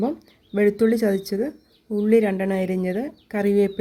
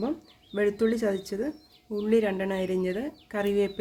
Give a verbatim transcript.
വെളുത്തുള്ളി ചതച്ചത്, ഉള്ളി രണ്ടെണ്ണം അരിഞ്ഞത്, കറിവേപ്പില